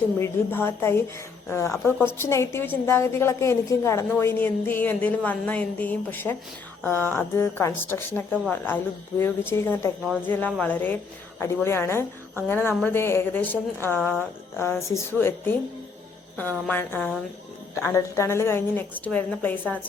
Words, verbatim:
Middle ഭാഗത്തായി. അപ്പോൾ കുറച്ച് നെഗറ്റീവ് ചിന്താഗതികളൊക്കെ എനിക്കും കടന്നുപോയി. ഇനി എന്ത് ചെയ്യും, എന്തെങ്കിലും വന്നാൽ എന്ത് ചെയ്യും. പക്ഷെ അത് കൺസ്ട്രക്ഷനൊക്കെ അതിൽ ഉപയോഗിച്ചിരിക്കുന്ന ടെക്നോളജി എല്ലാം വളരെ അടിപൊളിയാണ്. അങ്ങനെ നമ്മൾ ഏകദേശം സിസു എത്തി. അണ്ടർ ടണൽ കഴിഞ്ഞ് നെക്സ്റ്റ് വരുന്ന പ്ലേസാണ്